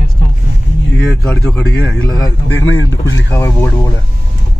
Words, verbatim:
ये गाड़ी जो खड़ी है, ये लगा देखना, ये कुछ लिखा हुआ है, बोर्ड बोर्ड है।